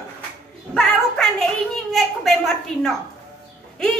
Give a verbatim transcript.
Baru kan ini nggak kebematino.